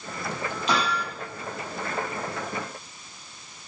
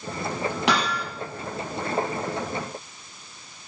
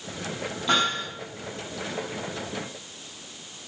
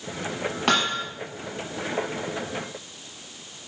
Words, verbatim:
(no speech)